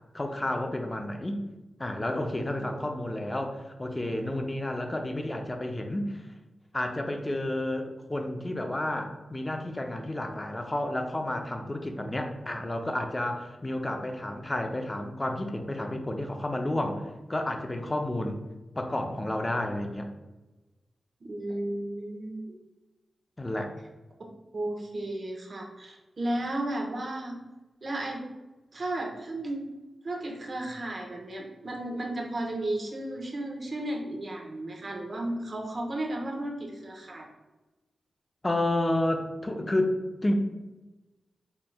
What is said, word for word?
คร่าวๆว่าเป็นประมาณไหนอ่าแล้วโอเคถ้าไปฟังข้อมูลแล้วโอเคนู่นนี่นั่นแล้วก็ดีไม่ดีอาจจะไปเห็นอาจจะไปเจอคนที่แบบว่ามีหน้าที่การงานที่หลากหลายแล้วเข้าแล้วเข้ามาทำธุรกิจแบบเนี้ยอ่าเราก็อาจจะมีโอกาสไปถามไทยไปถามความคิดเห็นไปถามเหตุผลที่เขาเข้ามาร่วมก็อาจจะเป็นข้อมูลประกอบของเราได้อะไรเงี้ยอืมนั่นแหละโอเคค่ะแล้วแบบว่าแล้วไอ้ถ้าแบบถ้ามันธุรกิจเครือข่ายแบบเนี้ยมันมันจะพอจะมีชื่อชื่อชื่อเรียกอีกอย่างหนึ่งไหมคะหรือว่าเขาเขาก็เรียกกันว่าธุรกิจเครือข่ายเอ่อทุคือจริง